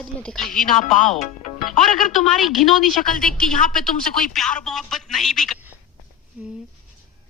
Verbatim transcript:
में दिखा ही ना पाओ, और अगर तुम्हारी घिनौनी शक्ल देख के यहाँ पे तुमसे कोई प्यार मोहब्बत नहीं भी कर...